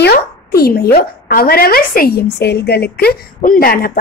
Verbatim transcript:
தீமையோ அவரவர் செய்யும் செயல்களுக்கு உண்டான